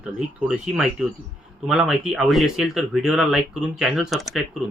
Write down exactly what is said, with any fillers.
ही थोडीशी माहिती होती। तुम्हाला माहिती आवडली असेल तर व्हिडिओला लाईक करून चॅनल सबस्क्राईब करून